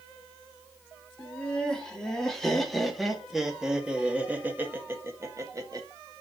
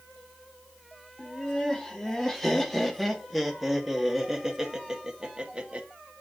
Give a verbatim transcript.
(no speech)